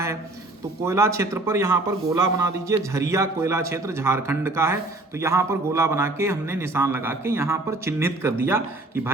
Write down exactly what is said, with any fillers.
है। तो कोयला क्षेत्र पर यहाँ पर गोला बना दीजिए। झरिया कोयला क्षेत्र झारखंड का है, तो यहाँ पर गोला बना के हमने निशान लगा के यहाँ पर चिन्हित कर दिया कि भाई